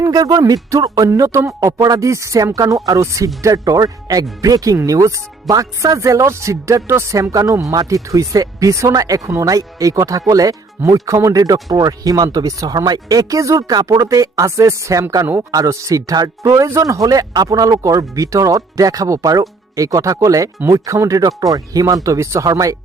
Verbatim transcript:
গাৰ্গৰ মৃত্যুৰ অন্যতম অপৰাধী শ্যামকানু আৰু সিদ্ধাৰ্থৰ এক ব্ৰেকিং নিউজ। বাক্সা জেলৰ সিদ্ধাৰ্থ শ্যামকানু মাটিত হৈছে, বিচনা এখনো নাই। এই কথা ক'লে মুখ্যমন্ত্ৰী ডক্টৰ হিমন্ত বিশ্ব শৰ্মাই। একেযোৰ কাপোৰতে আছে শ্যামকানু আৰু সিদ্ধাৰ্থ। প্ৰয়োজন হলে আপোনালোকৰ ভিতৰত দেখাব পাৰো, এই কথা ক'লে মুখ্যমন্ত্ৰী ডক্টৰ হিমন্ত বিশ্ব শৰ্মাই।